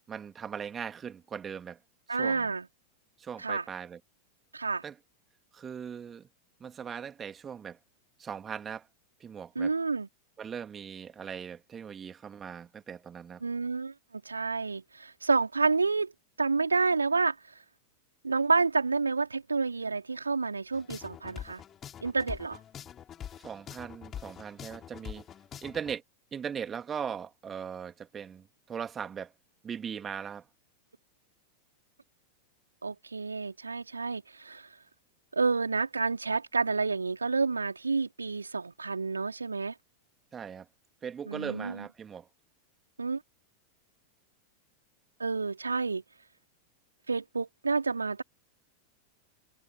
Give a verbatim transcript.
มันทำอะไรง่ายขึ้นกว่าเดิมแบบอช่วง า ช่วงคป่ะ ลาย ๆ แบบ ค่ะ ตั้ง คือมันสบายตั้งแต่ช่วงแบบ สองพัน นะครับ พี่หมวก อืแบบม มันเริ่มมีอะไรแบบเทคโนโลยีเข้ามาตั้งแต่ตอนนั้นนะครัอบ ืม ใช่ สองพัน นี่จำไม่ได้แล้วว่า น้องบ้านจำได้ไหมว่าเทคโนโลยีอะไรที่เข้ามาในช่วงปี สองพัน คะ? อินเทอร์เน็ตเหรอ? สองพัน สองพัน ใช่ไหม จะมีอินเทอร์เน็ต อินเทอร์เน็ต แล้วก็ เอ่อ จะเป็นโทรศัพท์แบบ บี บี มาแล้วครับ โอเค ใช่ ๆ เออ นะ การแชต การอะไรอย่างงี้ ก็เริ่มมาที่ปี สองพัน เนาะ ใช่ไหม? ใช่ครับ เฟซบุ๊กอืก็เริ่มมาแล้วครัม บพี่หมวก อืม เออ ใช่ เฟซบุ๊กน่าจะมาตั้ง